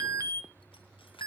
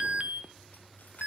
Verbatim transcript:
(no speech)